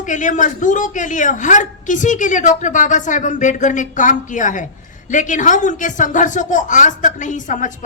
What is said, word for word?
के लिए, मजदूरों के लिए, हर किसी के लिए डॉक्टर बाबा साहेब अम्बेडकर ने काम किया है, लेकिन हम उनके संघर्षों को आज तक नहीं समझ पाए।